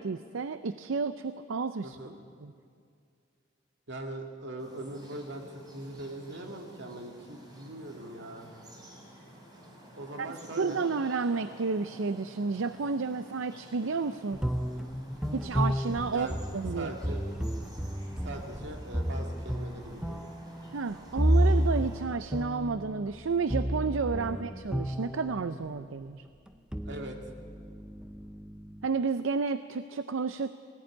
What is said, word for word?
Değilse iki yıl çok az bir Hı süre. hı. Yani, eee, ömür boyu ben Türk dizileri izleyemem ki ama ki bilmiyorum ya. O Yani zaman şöyle sıfırdan öğrenmek gibi bir şey düşün. Japonca mesela hiç biliyor musun? Hiç aşina Yani olmadın diye. sadece sadece, eee, bazı kelimeleri biliyorum. Ha, onlara da hiç aşina olmadığını düşün ve Japonca öğrenmeye çalış. Ne kadar zor gelir. Evet. Hani biz gene Türkçe konuşup